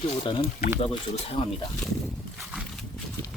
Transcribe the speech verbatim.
보다는 위밥을 주로 사용합니다.